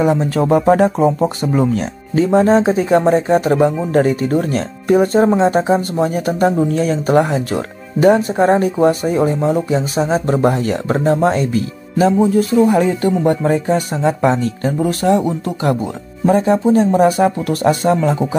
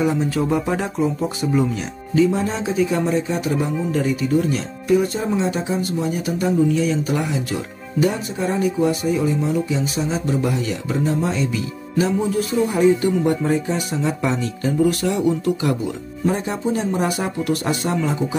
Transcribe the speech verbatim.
telah mencoba pada kelompok sebelumnya, di mana ketika mereka terbangun dari tidurnya, Pilcher mengatakan semuanya tentang dunia yang telah hancur dan sekarang dikuasai oleh makhluk yang sangat berbahaya bernama Abby. Namun justru hal itu membuat mereka sangat panik dan berusaha untuk kabur. Mereka pun yang merasa putus asa melakukan